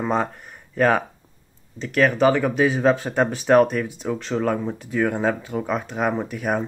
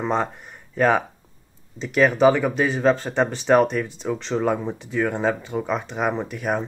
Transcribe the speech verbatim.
Maar ja, de keer dat ik op deze website heb besteld, heeft het ook zo lang moeten duren en heb ik er ook achteraan moeten gaan.